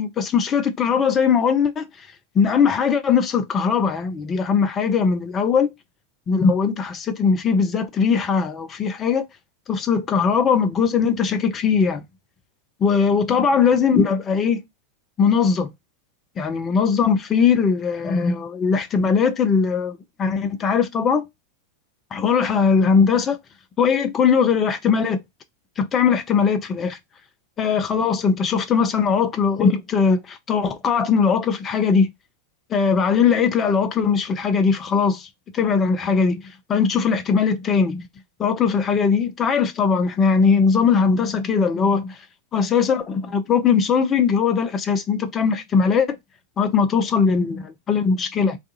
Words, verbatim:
بس مشكلة الكهرباء زي ما قلنا إن أهم حاجة نفصل الكهرباء، يعني دي أهم حاجة من الأول. إن لو أنت حسيت إن في بالذات ريحة أو في حاجة، تفصل الكهرباء من الجزء اللي أنت شاكك فيه يعني. و- وطبعا لازم أبقى إيه، منظم، يعني منظم في ال- الاحتمالات ال- يعني أنت عارف طبعا حوار الح- الهندسة هو إيه كله غير احتمالات. أنت بتعمل احتمالات في الآخر. آه خلاص انت شفت مثلا عطل، قلت آه توقعت ان العطل في الحاجه دي، آه بعدين لقيت لا العطل مش في الحاجه دي، فخلاص بتبعد عن الحاجه دي. بعدين تشوف الاحتمال التاني، العطل في الحاجه دي. انت عارف طبعا احنا يعني نظام الهندسه كده اللي هو هو اساسا بروبلم سولفنج، هو ده الاساس ان انت بتعمل احتمالات لغايه ما توصل لل- لحل المشكله.